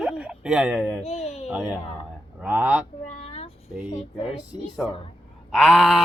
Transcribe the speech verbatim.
Yeah, yeah, yeah. Oh, yeah. Rock, paper, scissors. Ah!